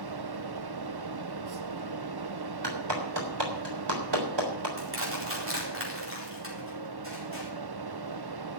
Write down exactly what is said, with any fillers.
(no speech)